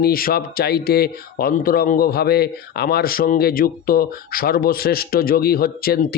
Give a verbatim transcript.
তিনি সব চাইতে অন্তরঙ্গভাবে আমার সঙ্গে যুক্ত সর্বশ্রেষ্ঠ যোগী হচ্ছেন।